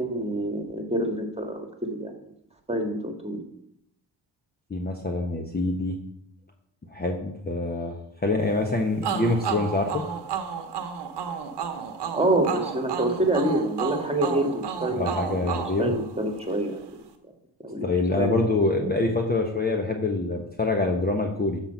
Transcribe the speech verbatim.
غير اللي انت قلت لي يعني الستايل اللي انت قلته لي. في مثلا يا سيدي بحب آه، خلينا يعني مثلا جيم اوف ثرونز، عارفه؟ اه بس انا انت قلت لي عليه، بقول لك حاجه غير الستايل، اه حاجة ستايل غير مختلف شويه يعني. أقول لك ستايل. انا ستايل. برضو بقالي فترة شوية بحب ال... بتفرج على الدراما الكوري.